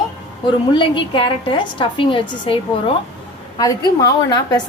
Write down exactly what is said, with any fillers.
ஒரு முள்ளங்கி carrot stuffing வச்சு செய்ய போகிறோம். அதுக்கு மாவை நான் பெச